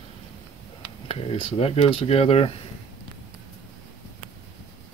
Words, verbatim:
Okay, so that goes together.